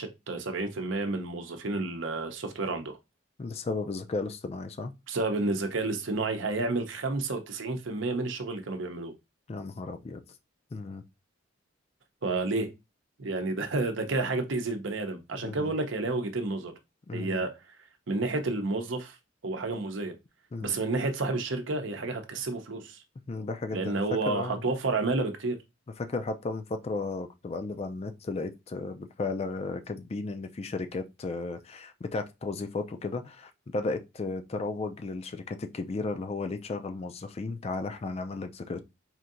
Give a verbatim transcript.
مشت سبعين في المية من موظفين السوفت وير عندهم، بسبب الذكاء الاصطناعي صح؟ بسبب ان الذكاء الاصطناعي هيعمل خمسة وتسعين في المية من الشغل اللي كانوا بيعملوه. يا نهار أبيض. مم. فليه؟ يعني ده ده كده حاجه بتأذي البني ادم. عشان كده بقول مم. لك هي ليها وجهتين نظر. مم. هي من ناحيه الموظف هو حاجه مؤذيه، بس مم. من ناحيه صاحب الشركه هي حاجه هتكسبه فلوس، مم. ده حاجة جدا. لان أنا هو فاكر هتوفر عماله بكتير. أنا فاكر حتى من فترة كنت بقلب على النت، لقيت آه، بالفعل آه، كاتبين إن في شركات آه، بتاعة التوظيفات وكده بدأت آه، تروج للشركات الكبيرة، اللي هو ليه تشغل موظفين، تعالى إحنا هنعمل لك ذكاء